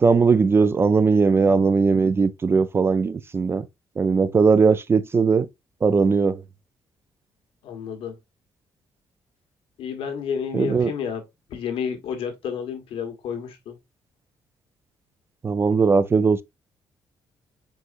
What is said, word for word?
İstanbul'a gidiyoruz, anlamın yemeği, anlamın yemeği deyip duruyor falan gibisinden. Hani ne kadar yaş geçse de aranıyor. Anladım. İyi, ben yemeğimi Evet. yapayım ya. Bir yemeği ocaktan alayım. Pilavı koymuştum. Tamamdır, afiyet olsun.